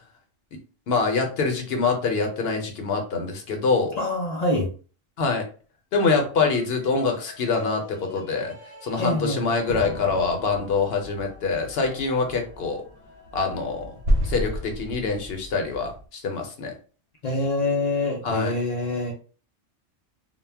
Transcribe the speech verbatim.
いまあ、やってる時期もあったり、やってない時期もあったんですけど、ああ、はい。はい。でもやっぱりずっと音楽好きだなってことで、そのえ半年え、前ぐらいからはバンドを始めて、最近は結構、あの、精力的に練習したりはしてますね。ええ、えはい。え。